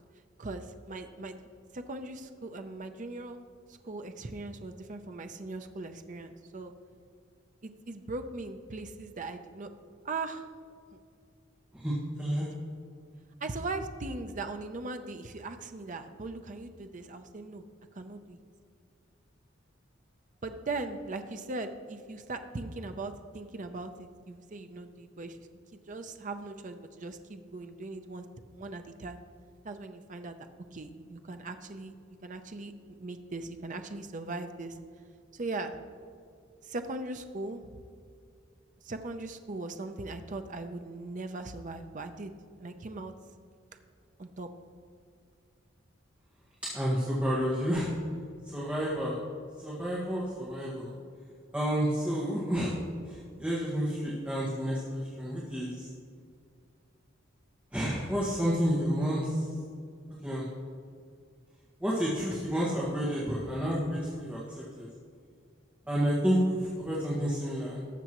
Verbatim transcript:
because my my secondary school, um, my junior school experience was different from my senior school experience. So it, it broke me in places that I did not. Ah, I survived things that on a normal day, if you ask me that, Bolu, can you do this? I'll say no, I cannot do it. But then, like you said, if you start thinking about it, thinking about it, you will say you not do it. But if you keep, just have no choice but to just keep going, doing it one, one at a time, that's when you find out that okay, you can actually you can actually make this, you can actually survive this. So yeah, secondary school, secondary school was something I thought I would never survive, but I did, and I came out on top. I'm so proud of you. Survivor. Survivor, survivor. Um, so let's just move straight down to the next question, which is what's something you once okay no. What's a truth you once avoided but are now grateful you accepted? And I think we've covered something similar.